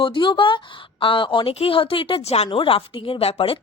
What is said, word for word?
যদিও বা অনেকেই হয়তো এটা জানো রাফটিংয়ের ব্যাপারে,